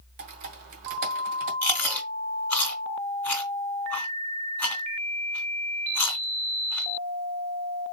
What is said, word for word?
(no speech)